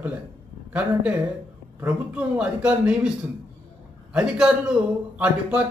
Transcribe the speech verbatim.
చెప్పలేదు. కారణం అంటే ప్రభుత్వం అధికారులు నియమిస్తుంది, అధికారులు ఆ డిపార్ట్మెంట్